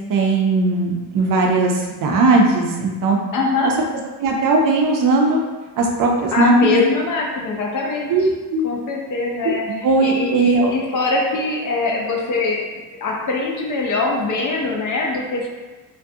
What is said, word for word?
tem em várias cidades, então, com Aham. certeza tem até alguém usando as próprias A máquinas. mesma máquina, exatamente, com certeza, é. Ou E e e fora que, eh, você aprende melhor vendo, né, do que